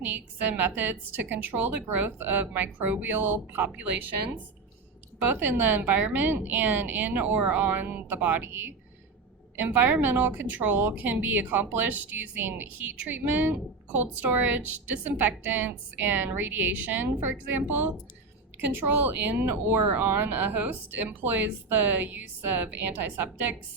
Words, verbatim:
techniques and methods to control the growth of microbial populations, both in the environment and in or on the body. Environmental control can be accomplished using heat treatment, cold storage, disinfectants, and radiation, for example. Control in or on a host employs the use of antiseptics,